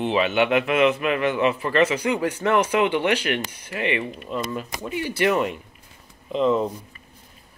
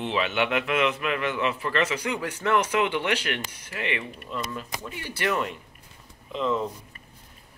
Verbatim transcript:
Ooh, I love that smell of Progresso soup. It smells so delicious. Hey, um, what are you doing? Oh,